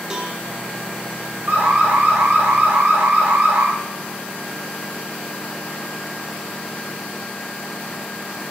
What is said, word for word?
(no speech)